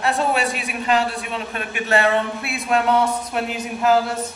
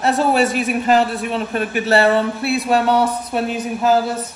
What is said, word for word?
As always, using powders, you want to put a good layer on. Please wear masks when using powders.